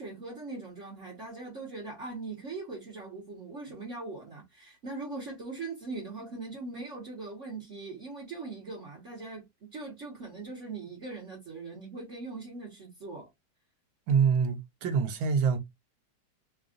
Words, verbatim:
水喝的那种状态，大家都觉得啊，你可以回去照顾父母，为什么要我呢？那如果是独生子女的话，可能就没有这个问题，因为就一个嘛，大家就就可能就是你一个人的责任，你会更用心的去做。嗯，这种现象